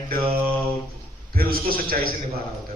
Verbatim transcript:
फिर उसको सच्चाई से निभाना होता है।